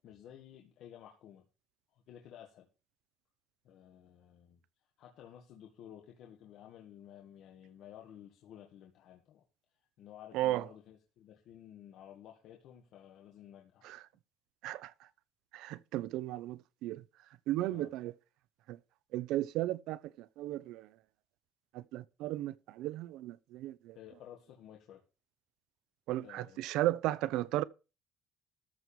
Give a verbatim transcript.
مش زي اي جامعه حكومه، هو كده كده اسهل. آه، حتى لو نفس الدكتور هو كده كده بيبقى بيعمل ما- يعني معيار السهوله في الامتحان طبعا، ان هو عارف ان اه برضه في ناس كتير داخلين على الله حكايتهم فلازم ننجح. انت بتقول معلومات كتيرة. المهم اه طيب، انت الشهادة بتاعتك يعتبر آه، هت- هتضطر انك تعدلها ولا زيك زي آه، الطلبة؟ قرب صوتك المايك شويه. ولا هت... آه، الشهادة بتاعتك هتضطر